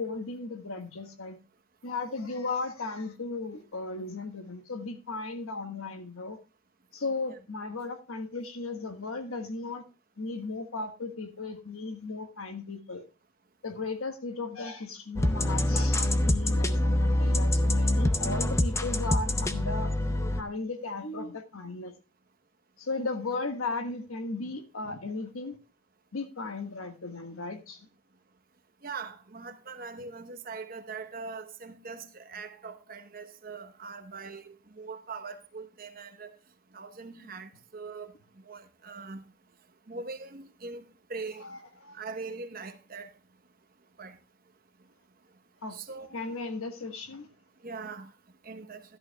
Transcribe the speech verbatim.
holding the grudges, right? We have to give our time to uh, listen to them. So be kind online, bro. Yeah. So my word of conclusion is the world does not need more powerful people, it needs more kind people. The greatest hit of the history has been recently. That's so many all the peoples are under having the character of the kindness. So in the world where you can be uh, anything, be kind right to them, right? Yeah, Mahatma Gandhi once decided that uh, simplest act of kindness uh, are by more powerful than a thousand hands uh, mo- uh, moving in prayer. I really like that quite. Okay. So Can we end the session? yeah, in the